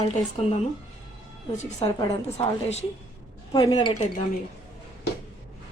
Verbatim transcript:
Salt వేసుకుందాము. రుచికి సరిపడంత సాల్ట్ వేసి పొయ్యి మీద పెట్టేద్దాం. ఇక